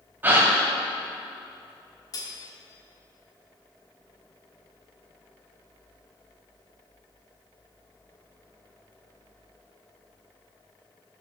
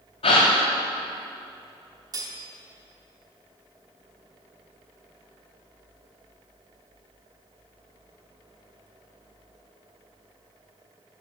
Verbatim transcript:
(no speech)